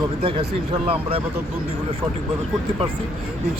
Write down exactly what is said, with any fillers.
ছবি দেখাচ্ছি, ইনশাল্লাহ আমরা এবার তদবিরগুলো সঠিকভাবে করতে পারছি।